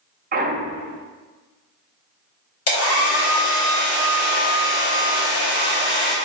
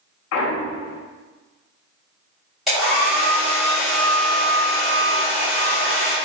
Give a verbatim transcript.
(no speech)